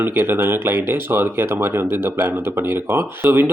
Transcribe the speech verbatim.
கேட்டிருந்தாங்க கிளைண்ட்டே. ஸோ அதுக்கேற்ற மாதிரி வந்து இந்த பிளான் வந்து பண்ணியிருக்கோம். So window